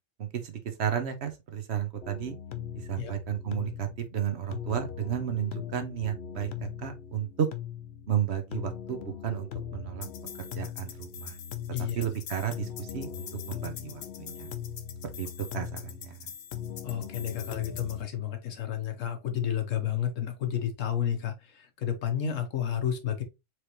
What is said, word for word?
Mungkin sedikit saran ya Kak, seperti saranku tadi, Iya. disampaikan komunikatif dengan orang tua dengan menunjukkan niat baik Kakak untuk membagi waktu bukan untuk menolak pekerjaan rumah, tetapi Iya. lebih ke arah diskusi untuk membagi waktunya. Seperti itu Kak sarannya. Oke deh Kak, kalau gitu makasih banget ya sarannya Kak, aku jadi lega banget dan aku jadi tahu nih Kak, ke depannya aku harus bagi